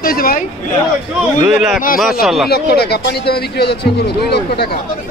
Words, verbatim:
ভাই দুই লাখ মাশাআল্লাহ দুই লক্ষ টাকা পানিতে বিক্রি হয়ে যাচ্ছে গরু দুই লক্ষ টাকা